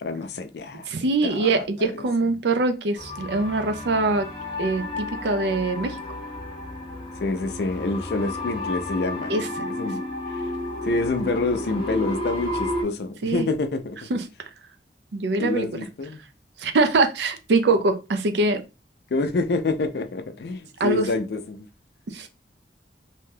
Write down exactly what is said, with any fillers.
pero no sé ya. Sí, y es, y es como un perro que es, es una raza eh, típica de México. Sí, sí, sí, el Xoloitzcuintle se llama. Es, es un, sí, es un perro sin pelo, está muy chistoso. Sí. Yo vi la película. Vi Coco, así que... sí, algo exacto, sí.